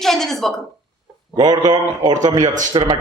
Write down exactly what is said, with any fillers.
Kendiniz bakın. Gordon ortamı yatıştırmak